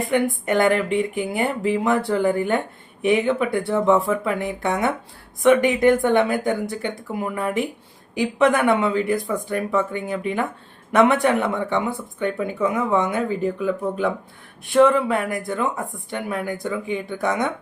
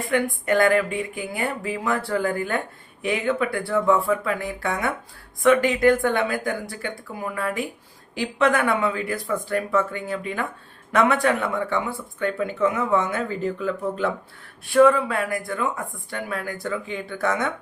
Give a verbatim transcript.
Friends எல்லாரும் எப்படி இருக்கீங்க? பீமா ஜுவல்லரியில் ஏகப்பட்ட ஜாப் ஆஃபர் பண்ணியிருக்காங்க. ஸோ டீட்டெயில்ஸ் எல்லாமே தெரிஞ்சுக்கிறதுக்கு முன்னாடி இப்போ தான் நம்ம வீடியோஸ் ஃபஸ்ட் டைம் பார்க்குறீங்க அப்படின்னா நம்ம சேனலை மறக்காமல் சப்ஸ்கிரைப் பண்ணிக்கோங்க. வாங்க வீடியோக்குள்ளே போகலாம். ஷோரூம் மேனேஜரும் அசிஸ்டன்ட் மேனேஜரும் கேட்டிருக்காங்க.